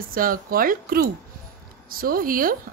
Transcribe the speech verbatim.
is uh, called crew. So here